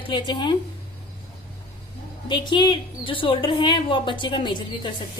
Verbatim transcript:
लेते हैं। देखिए जो शोल्डर है वो आप बच्चे का मेजर भी कर सकते हैं।